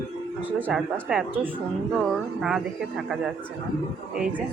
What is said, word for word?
আসলে চারপাশটা এত সুন্দর না দেখে থাকা যাচ্ছে না। এই যে